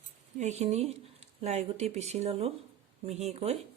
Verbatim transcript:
এইখিনি লাই গুটি পিচি ললোঁ মিহিকৈ।